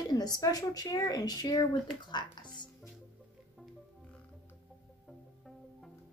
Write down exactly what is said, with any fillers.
in the special chair and share with the class.